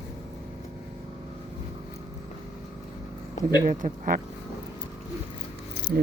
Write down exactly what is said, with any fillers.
เหลือแต่พัก